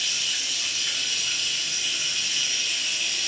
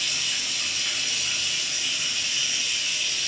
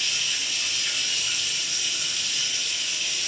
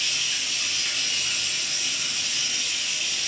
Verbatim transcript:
(no speech)